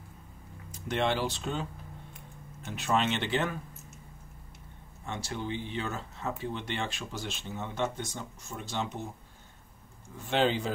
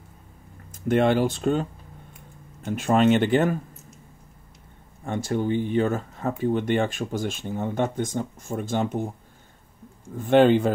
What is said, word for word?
the idle screw and trying it again until we, you're happy with the actual positioning. Now that is, not, for example, very very